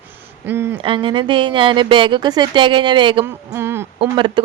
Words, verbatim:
അങ്ങനെ ദേ ഞാൻ ബാഗൊക്കെ സെറ്റാക്കി കഴിഞ്ഞാൽ വേഗം ഉമ്മറത്ത്